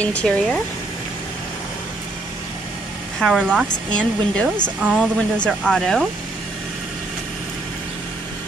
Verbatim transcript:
Interior. Power locks and windows. All the windows are auto.